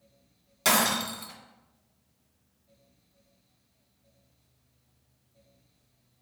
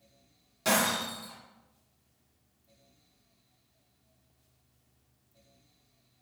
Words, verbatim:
(no speech)